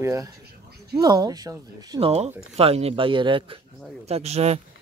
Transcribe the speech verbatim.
No, no, fajny bajerek. Także